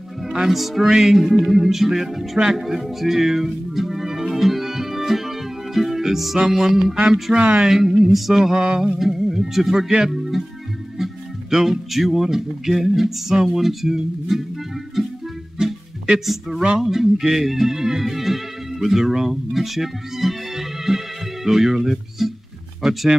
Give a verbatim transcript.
I'm strangely attracted to you. There's someone I'm trying so hard to forget. Don't you want to forget someone too? It's the wrong game with the wrong chips, though your lips are tempting.